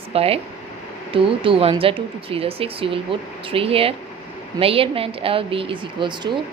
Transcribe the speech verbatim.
by two, two ones are two, two threes are six. You will put three here. Measurement L B is equals to